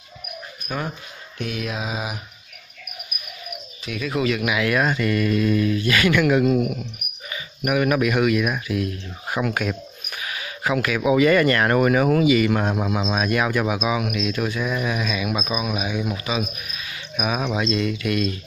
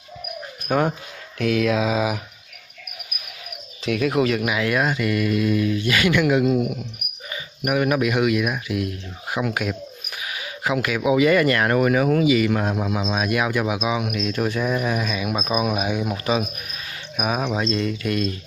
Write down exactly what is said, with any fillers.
đó. Thì uh, thì cái khu vực này á, thì dây nó ngưng, nó nó bị hư vậy đó, thì không kịp không kịp ô giấy ở nhà nuôi nữa, huống gì mà mà mà mà giao cho bà con. Thì tôi sẽ hẹn bà con lại một tuần đó. Bởi vậy thì